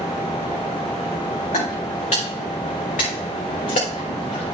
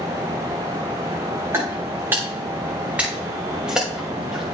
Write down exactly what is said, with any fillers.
(no speech)